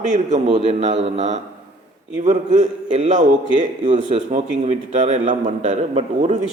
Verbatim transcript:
அப்படி இருக்கும்போது என்ன ஆகுதுன்னா, இவருக்கு எல்லாம் ஓகே, இவர் ஸ்மோக்கிங் விட்டுட்டாரு, எல்லாம் பண்ணிட்டாரு. பட் ஒரு விஷயம்